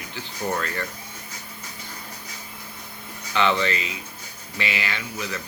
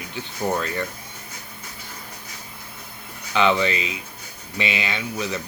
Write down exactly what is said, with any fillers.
Destroyer of a man with a